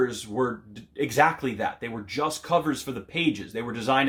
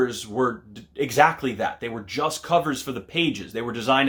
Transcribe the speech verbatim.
were exactly that. They were just covers for the pages. They were designed